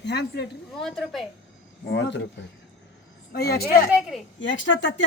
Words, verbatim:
ಹ್ಯಾಂಗ್ plate ಮೂವತ್ತು ರೂಪಾಯಿ ಮೂವತ್ತು ರೂಪಾಯಿ ಎಕ್ಸ್ಟ್ರಾ ಎಕ್ಸ್ಟ್ರಾ ತತ್ತಿ